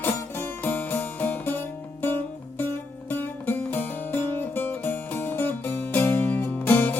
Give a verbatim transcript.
(no speech)